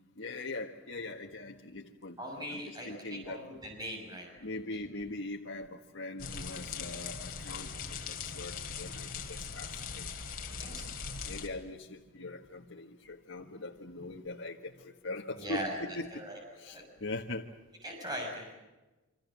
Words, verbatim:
Yeah, yeah, yeah, yeah. I get, I get, I get your point. I'm Only just I thinking that think the name, right? maybe, maybe if I have a friend who has a account of that sort, then I could just ask him. Maybe I'll use it, your account. Can I use your account without him knowing that I get referrals from Yeah, that's it? right. That- yeah. You can try. You can